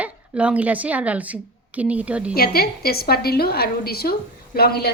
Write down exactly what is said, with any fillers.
লং ইলাচি আৰু ডালচিনি কিটাও দি ইয়াতে তেজপাত দিলোঁ আৰু দিছোঁ লং ইলাচি